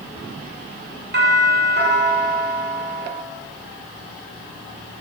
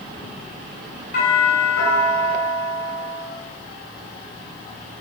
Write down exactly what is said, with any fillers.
(no speech)